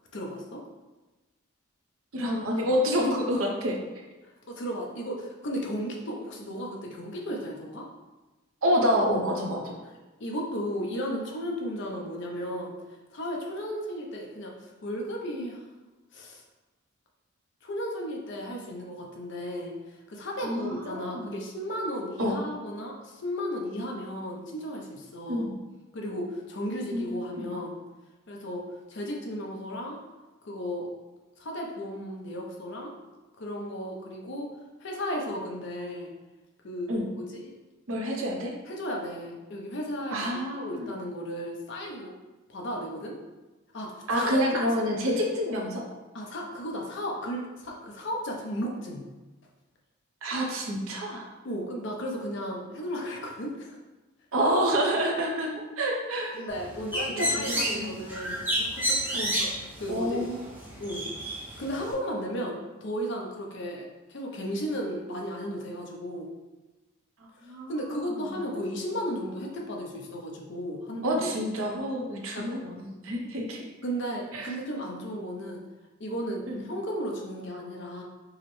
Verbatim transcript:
들어봤어? 이랑 아니 못 들어본 것 같아. 어 들어봤 이거 근데 경기도 혹시 너가 그때 경기도에 살던가? 어, 나, 어, 맞아, 맞아. 이것도 일하는 청년 통장은 뭐냐면 사회 초년생일 때 그냥 월급이 초년생일 때 할 수 있는 것 같은데 그 사대보험 있잖아. 그게 아, 십만 원 어, 이하거나 십만 원 이하면 신청할 수 있어. 응, 그리고 정규직이고 음, 하면 그래서 재직증명서랑 그거 사대보험 내역서랑 그런 거 그리고 회사에서 근데 그 응. 뭐지 뭘 해줘야 돼? 해줘야 돼. 여기 회사에서 일하고 아, 있다는 거를 사인 받아야 되거든? 아, 아, 그냥 사업, 그러면은 재직증명서? 아, 사, 그거다. 사업, 글, 사, 그 사업자 등록증. 아, 진짜? 어, 그, 나 그래서 그냥 해달라 그랬거든? 어, 근데 원장이 사인하고서는 그 뭐지? 어, 응. 근데 한 번만 내면 더 이상 그렇게 계속 갱신은 많이 안 해도 돼가지고. 근데 그것도 하면 거의 이십만 원 정도 혜택 받을 수 있어가지고, 한 어, 달에. 진짜로? 왜 좋은 거 많은데, 되게. 근데, 근데 좀 안 좋은 거는, 이거는 응. 현금으로 주는 게 아니라,